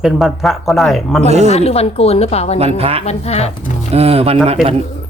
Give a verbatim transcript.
เป็นวันพระก็ได้มัน วันพระหรือวันโกนหรือเปล่าวันวันพระวันพระเออวันวัน